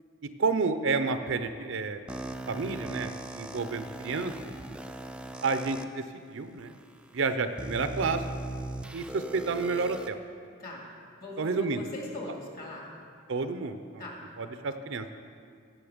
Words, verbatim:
E como é uma férias de eh, família, né, envolvendo crianças, a gente decidiu, né, viajar de primeira classe e se hospedar no melhor hotel. Tá, vão Então, vão resumindo, vocês todos pra lá? todo mundo, não não Tá. pode deixar as crianças.